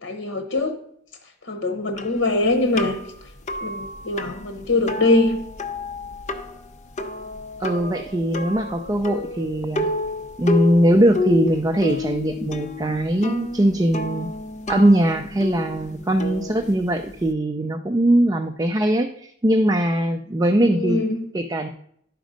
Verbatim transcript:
Tại vì hồi trước thần tượng mình cũng về nhưng mà mình bị bận, mình chưa được đi. Ờ, vậy thì nếu mà có cơ hội thì um, nếu được thì mình có thể trải nghiệm một cái chương trình âm nhạc hay là concert như vậy thì nó cũng là một cái hay ấy. Nhưng mà với mình thì Ừ. kể cả